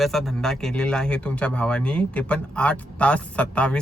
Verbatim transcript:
त्याचा धंदा केलेला आहे तुमच्या भावानी, ते पण आठ तास सत्तावीस